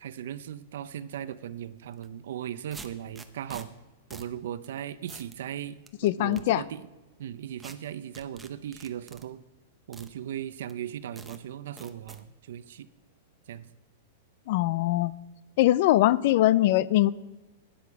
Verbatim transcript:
开始认识到现在的朋友，他们偶尔也是会回来。刚好我们如果在一起在一起放假，嗯，一起放假，一起在我这个地区的时候，我们就会相约去打羽毛球。那时候我就会去，这样子。哦，哎，可是我忘记问你，你